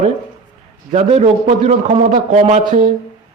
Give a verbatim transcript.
যাদের রোগ প্রতিরোধ ক্ষমতা কম আছে,